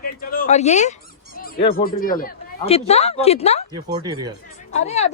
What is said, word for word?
और ये ये फोर्टी रियल है। कितना कितना? ये फोर्टी रियल। अरे